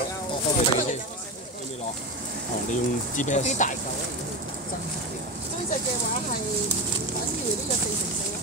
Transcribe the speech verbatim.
哦，你用 G P S。幾大嚿？真細嘅話係等於呢個四成四。